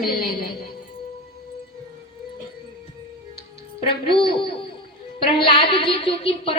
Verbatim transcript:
मिलने गए। प्रभु प्रहलाद जी जो कि